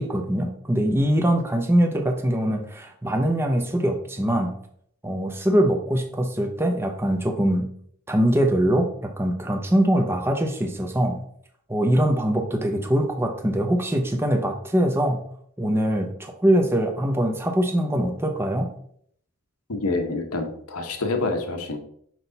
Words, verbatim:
있거든요. 근데 이런 간식류들 같은 경우는 많은 양의 술이 없지만 어 술을 먹고 싶었을 때 약간 조금 단계별로 약간 그런 충동을 막아줄 수 있어서 어 이런 방법도 되게 좋을 것 같은데 혹시 주변의 마트에서 오늘 초콜릿을 한번 사 보시는 건 어떨까요? 예, 일단 다 시도해 봐야죠, 하신.